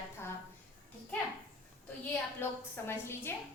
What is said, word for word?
था। ठीक है, तो ये आप लोग समझ लीजिए।